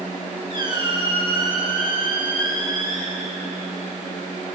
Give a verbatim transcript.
(no speech)